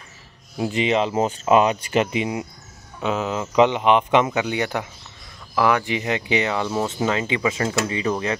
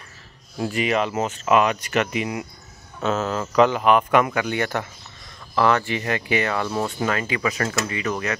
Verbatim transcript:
जी almost आज का दिन आ, कल हाफ काम कर लिया था, आज ये है कि ऑलमोस्ट नाइन्टी परसेंट कम्प्लीट हो गया।